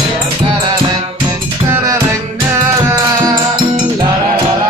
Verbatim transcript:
(no speech)